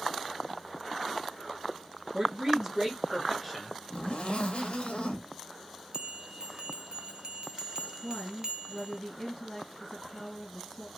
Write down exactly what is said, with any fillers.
Or it breeds great perfection. One, whether the intellect is a power of the soul.